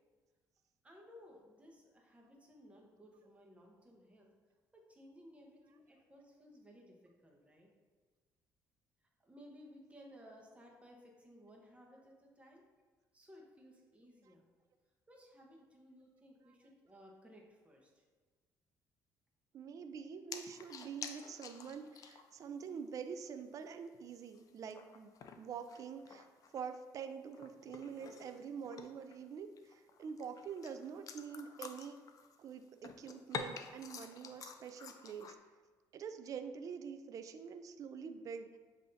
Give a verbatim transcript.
I know these habits are not good for my long term health, but changing everything at once feels very difficult, right? Maybe we can uh, start by fixing one habit at a time so it feels easier. Which habit do you think we should uh, correct first? Maybe we should be with someone something very simple and easy, like walking for ten to fifteen minutes every morning or evening. And walking does not need any equi- equipment and money or special place. It is gently refreshing and slowly built.